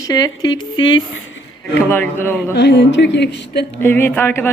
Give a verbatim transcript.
Tipsiz. Ne kadar güzel oldu. Aynen, çok yakıştı. Evet arkadaşlar.